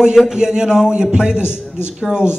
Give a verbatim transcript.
You, you, you know, you play this this girl's